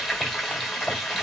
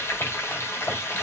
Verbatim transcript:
(no speech)